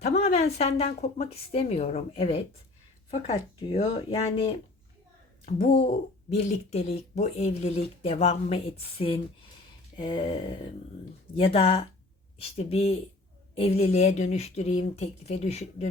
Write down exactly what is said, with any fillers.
Tamamen senden kopmak istemiyorum. Evet. Fakat diyor yani bu birliktelik, bu evlilik devam mı etsin? Ee, ya da işte bir evliliğe dönüştüreyim, teklife dönüştüreyim.